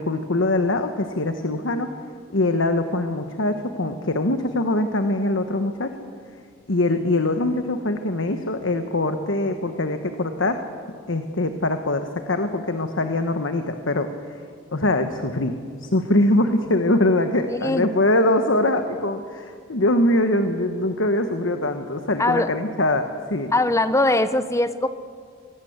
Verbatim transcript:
cubículo de al lado, que sí era cirujano, y él habló con el muchacho, con, que era un muchacho joven también, el otro muchacho, y el, y el otro muchacho fue el que me hizo el corte, porque había que cortar este, para poder sacarla, porque no salía normalita, pero, o sea, sufrí, sufrí porque de verdad que sí. Después de dos horas, como, Dios mío, yo nunca había sufrido tanto, salí con la cara hinchada, sí. Hablando de eso, sí es como